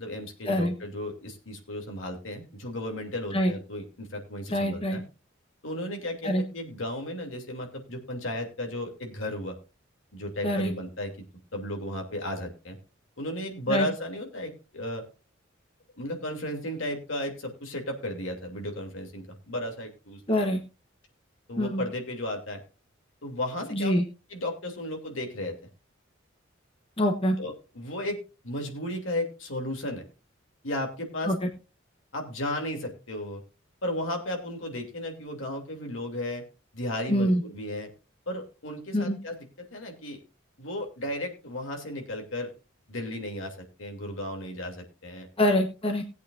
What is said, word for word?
मतलब एम्स के जो करेक्ट, डॉक्टर जो इस चीज़ को जो सँभालते हैं, जो गवर्नमेंटल होते हैं, राइट, तो इनफैक्ट वहीं से राइट, सँभलता है। राइट, तो उन्होंने क्या किया था करेक्ट, कि एक गाँव में ना जैसे मतलब जो पंचायत का जो एक घर हुआ, जो टाइप का जो करेक्ट, बनता है कि सब लोग वहाँ पे आ सकते हैं। उन्होंने एक राइट, बड़ा-सा नहीं होता है एक अ, मतलब कॉन्फ्रेंसिंग टाइप का एक सब कुछ सेटअप कर दिया था, वीडियो कॉन्फ्रेंसिंग का, बड़ा-सा एक टूल्स था। करेक्ट, तो वो हुँ, पर्दे पे जो आता है, तो वहाँ से क्या जी, होता है कि डॉक्टर्स उन लोग को देख रहे थे। ओके, तो वो एक मजबूरी का एक सॉल्यूशन है, कि आपके पास गॉट इट, आप जा नहीं सकते हो, पर वहाँ पे आप उनको देखिए ना कि वो गाँव के भी लोग हैं, दिहाड़ी हुँ, मज़दूर भी हैं, पर उनके साथ हुँ, क्या दिक्कत है ना कि वो डायरेक्ट वहाँ से निकल कर दिल्ली नहीं आ सकते हैं, गुड़गाँव नहीं जा सकते हैं। Correct, correct,